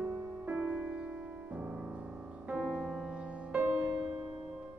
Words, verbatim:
(no speech)